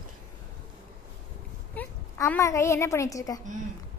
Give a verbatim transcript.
அம்மா கை என்ன பண்ணிட்டு இருக்க?